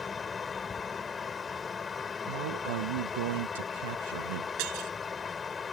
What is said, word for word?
How are you going to capture him?